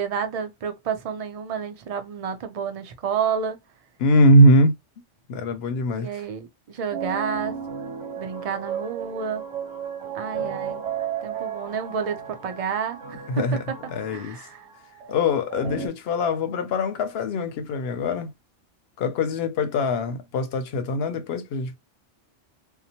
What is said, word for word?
nada, preocupação nenhuma, nem tirava nota boa na escola. Uhum. Era bom demais. E aí, jogar, brincar na rua. Ai, ai, tempo bom, nem um boleto pra pagar. É isso. Ô, deixa eu te falar, eu vou preparar um cafezinho aqui pra mim agora. Qualquer coisa a gente pode estar, posso estar te retornando depois pra gente